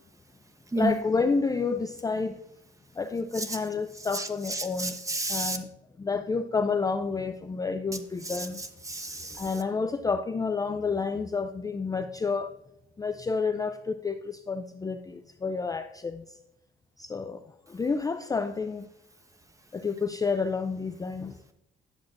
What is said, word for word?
Like, when do you decide that you can handle stuff on your own and that you've come a long way from where you've begun? And I'm also talking along the lines of being mature, mature enough to take responsibilities for your actions. So, do you have something that you could share along these lines?